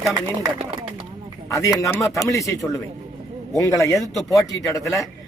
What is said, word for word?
நின்று அது எங்க அம்மா தமிழிசை சொல்லுவேன். உங்களை எதிர்த்து போட்டிட்ட இடத்துல